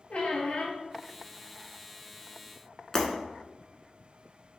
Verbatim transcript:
(no speech)